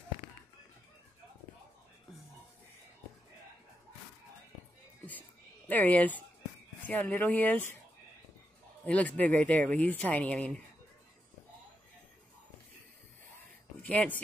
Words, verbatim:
There he is. See how little he is? He looks big right there, but he's tiny. I mean, you can't see.